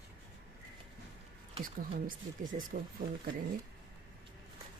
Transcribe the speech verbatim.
इसको हम इस तरीके से इसको फोल्ड करेंगे।